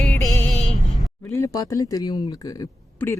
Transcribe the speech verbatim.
வெளியில பார்த்தாலே தெரியும் உங்களுக்கு எப்படி இருக்கு.